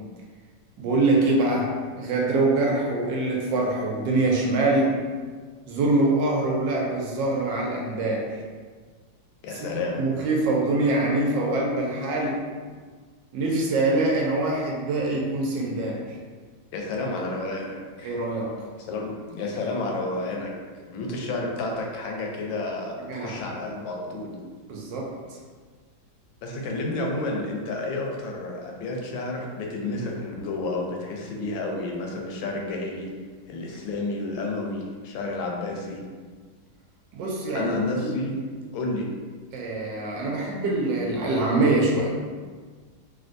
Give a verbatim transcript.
بقول لك ايه بقى، غدر وجرح وقلة فرح والدنيا شمال، ظلم وقهر ولعب الظهر مع الأندال. يا سلام، مخيفة ودنيا عنيفة وقلب الحال، نفسي ألاقي أنا واحد باقي يكون سندال. يا سلام على روقانك. إيه رأيك؟ سلام، يا سلام على روقانك. بيوت الشعر بتاعتك حاجة كده تخش على القلب على طول. بالظبط. بس كلمني عموما، انت ايه اكتر ابيات شعر بتلمسك من جوه او بتحس بيها قوي؟ مثلا الشعر الجاهلي، الاسلامي، الاموي، الشعر العباسي. بص انا عن يعني نفسي، قول لي. آه أنا بحب ال- العامية شوية.